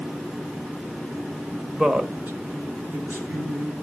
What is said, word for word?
But, excuse me.